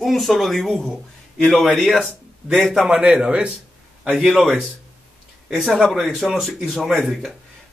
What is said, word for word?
un solo dibujo y lo verías de esta manera, ¿ves? Allí lo ves. Esa es la proyección isométrica.